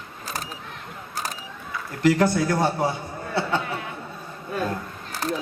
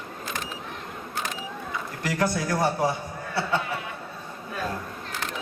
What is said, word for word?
ปีก็ใส่เรื่องหัวตัว